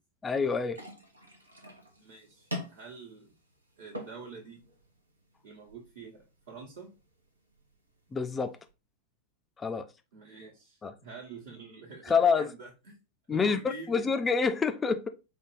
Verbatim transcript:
أيوه، أيوه. ماشي، هل الدولة دي اللي موجود فيها فرنسا؟ بالضبط. خلاص. ماشي، خلاص. هل ال خلاص. السؤال ده مش ب مش أرجوحي برج إيفل